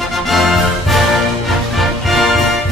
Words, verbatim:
(no speech)